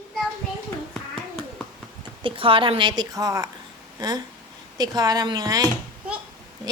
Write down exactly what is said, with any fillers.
ต้องเป็นสินค้าติดคอทำไงติดคอฮะติดคอทำไง